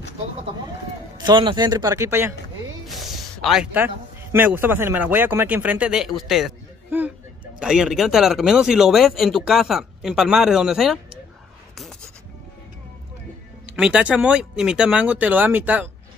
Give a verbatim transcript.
Son las Henry para aquí y para allá. Ahí está. Me gusta bastante. Me la voy a comer aquí enfrente de ustedes. Está bien rica, te la recomiendo si lo ves en tu casa, en Palmares, donde sea. Mitad chamoy y mitad mango, te lo da mitad